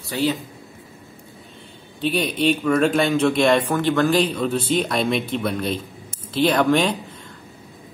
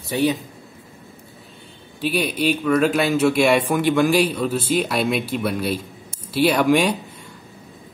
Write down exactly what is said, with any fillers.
सही है, ठीक है। एक प्रोडक्ट लाइन जो कि आईफोन की बन गई और दूसरी आईमैक की बन गई, ठीक है। अब मैं